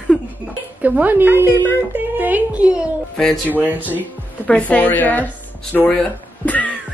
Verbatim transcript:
Good morning. Happy birthday. Thank you. Fancy Wancy. The birthday Euphoria. Dress. Snoria.